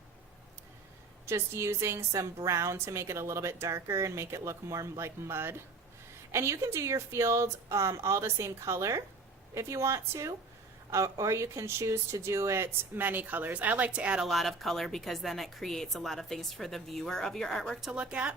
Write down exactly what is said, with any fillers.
Just using some brown to make it a little bit darker and make it look more like mud. And you can do your fields um, all the same color if you want to, uh, or you can choose to do it many colors. I like to add a lot of color because then it creates a lot of things for the viewer of your artwork to look at.